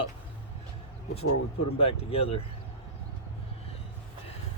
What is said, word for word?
before we put them back together.